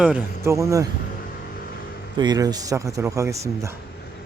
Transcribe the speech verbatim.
또 오늘 또 일을 시작하도록 하겠습니다.